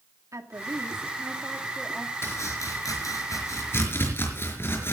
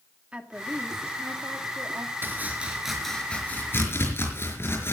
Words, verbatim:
At the least, my thoughts were off.